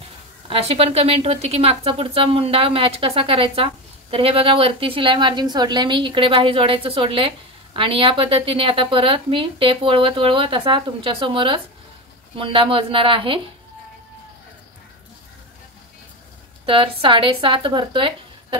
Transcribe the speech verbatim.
अशी पण कमेंट होती की मागचा पुढचा मुंडा मॅच कसा करायचा, तर हे बघा वरती शिलाई मार्जिन सोडले मी, इकडे बाही जोडायचं सोडले आणि या पद्धतीने आता परत मी टेप वळवत वळवत असा तुमच्या समोरच मुंडा मोजणार आहे। तर साडेसात भरतोय, तर